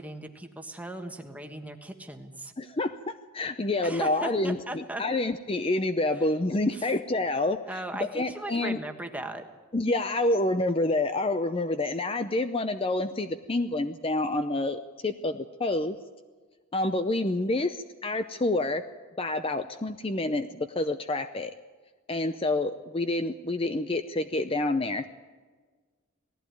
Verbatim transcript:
into people's homes and raiding their kitchens. Yeah, no, I didn't see I didn't see any baboons in Cape Town, Oh, I but think and you would and remember that. yeah, I would remember that. I would remember that. And I did want to go and see the penguins down on the tip of the coast, um, but we missed our tour by about twenty minutes because of traffic, and so we didn't we didn't get to get down there.